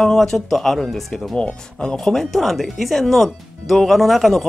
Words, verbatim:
はちょっとあるんですけども、あのコメント欄で以前の動画の中のコ